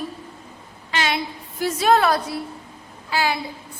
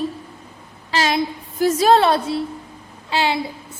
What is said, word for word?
and physiology and